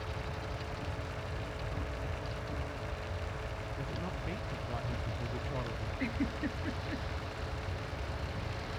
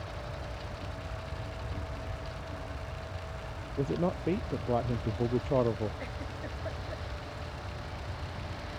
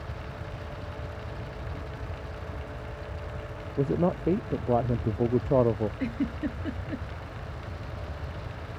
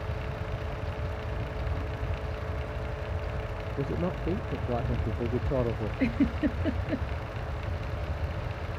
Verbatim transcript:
Was it not feet that Brighton before we tried off?